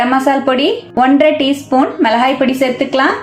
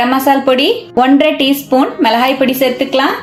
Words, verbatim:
மசால் பொடி ஒன்றரை டீஸ்பூன் மிளகாய் பொடி சேர்த்துக்கலாம்.